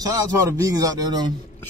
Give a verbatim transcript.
Shout out to all the vegans out there though.